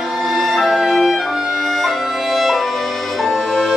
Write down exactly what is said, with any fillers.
(no speech)